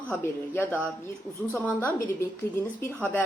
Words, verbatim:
haberi ya da bir uzun zamandan beri beklediğiniz bir haber